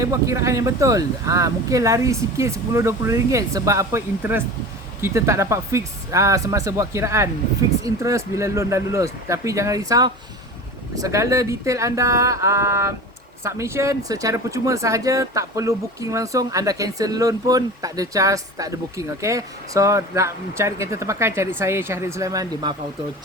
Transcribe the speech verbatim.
Saya buat kiraan yang betul. Ah, mungkin lari sikit sepuluh dua puluh ringgit. Sebab apa? Interest kita tak dapat fix uh, semasa buat kiraan. Fix interest bila loan dah lulus. Tapi jangan risau, segala detail anda uh, submission secara percuma sahaja, tak perlu booking langsung. Anda cancel loan pun tak ada charge, tak ada booking. Okay, so nak mencari kereta terpakai, cari saya Syahrin Sulaiman di Maf Auto.